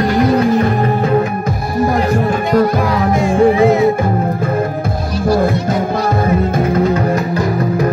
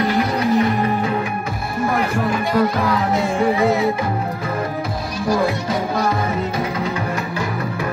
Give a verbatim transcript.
বসন্তকালে